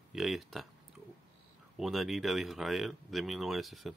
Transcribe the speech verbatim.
Y ahí está. Una lira de Israel de mil novecientos sesenta